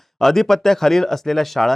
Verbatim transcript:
अधिपत्याखालील असलेल्या शाळा